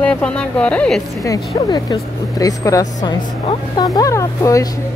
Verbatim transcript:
Levando agora é esse, gente. Deixa eu ver aqui os, os três corações. Ó, tá barato hoje.